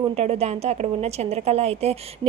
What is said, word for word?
ఉంటాడు. దాంతో అక్కడ ఉన్న చంద్రకళ అయితే